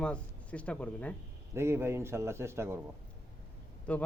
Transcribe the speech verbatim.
মাছ চেষ্টা করবেন? হ্যাঁ দেখি ভাই, ইনশাল্লাহ চেষ্টা করব।